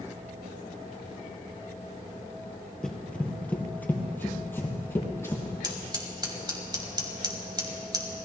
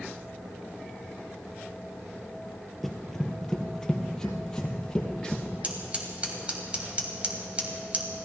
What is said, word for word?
(no speech)